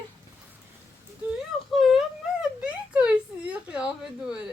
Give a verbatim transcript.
Duyuyor kıyam. Ben bir kıyası kıyafet böyle.